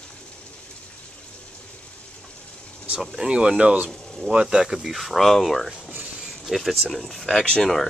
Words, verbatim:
So if anyone knows what that could be from, or if it's an infection or